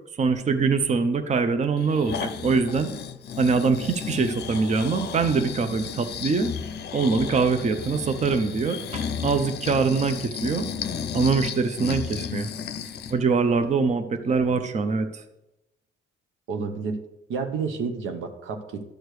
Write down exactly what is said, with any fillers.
Sonuçta günün sonunda kaybeden onlar olacak. O yüzden hani adam hiçbir şey satamayacağıma ben de bir kahve bir tatlıyı olmadı kahve fiyatına satarım diyor. Azıcık karından kesiyor ama müşterisinden kesmiyor. O civarlarda o muhabbetler var şu an, evet. Olabilir. Ya bir de şey diyeceğim bak, cupcake